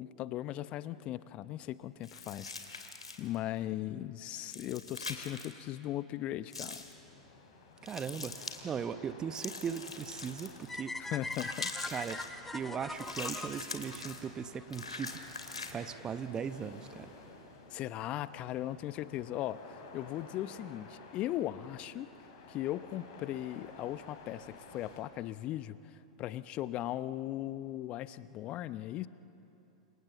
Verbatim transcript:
computador, mas já faz um tempo, cara, nem sei quanto tempo faz. Mas eu tô sentindo que eu preciso de um upgrade, cara. Caramba. Não, eu, eu tenho certeza que precisa, porque, cara, eu acho que a última vez que eu mexi no teu P C contigo faz quase dez anos, cara. Será? Cara, eu não tenho certeza. Ó, eu vou dizer o seguinte, eu acho que eu comprei a última peça, que foi a placa de vídeo, pra gente jogar o Iceborne, é isso?